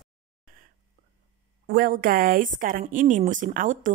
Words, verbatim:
Well guys, sekarang ini musim autumn.